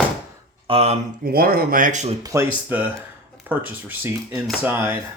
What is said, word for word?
Um, one of them I actually placed the purchase receipt inside